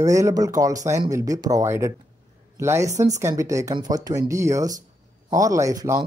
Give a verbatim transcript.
available call sign will be provided. License can be taken for twenty years or lifelong